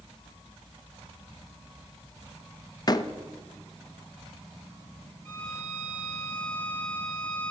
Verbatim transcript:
(no speech)